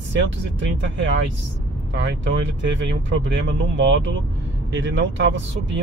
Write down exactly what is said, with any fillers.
setecentos e trinta reais, tá? Então ele teve aí um problema no módulo, ele não estava subindo